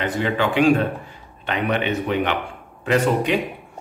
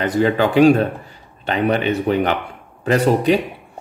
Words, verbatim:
As we are talking, the timer is going up. Press OK.